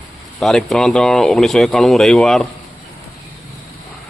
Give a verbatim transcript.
તારીખ ત્રણ ત્રણ ઓગણીસો એકાણું રવિવાર